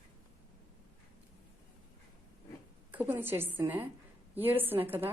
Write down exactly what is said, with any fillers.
Kabın içerisine yarısına kadar